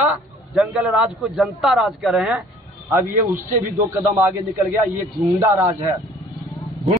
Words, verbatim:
जंगल राज को जनता राज कर रहे हैं। अब ये उससे भी दो कदम आगे निकल गया, ये गुंडा राज है।